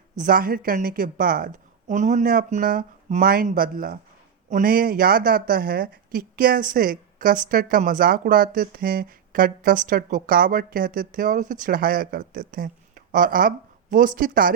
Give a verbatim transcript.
जाहिर करने के बाद उन्होंने अपना माइंड बदला। उन्हें याद आता है कि कैसे कस्टर्ड का मजाक उड़ाते थे, कस्टर्ड को कावड़ कहते थे और उसे चिढ़ाया करते थे, और अब वो उसकी तारीफ